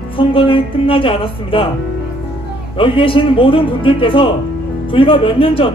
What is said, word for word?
선거는 끝나지 않았습니다. 여기 계신 모든 분들께서 불과 몇 년 전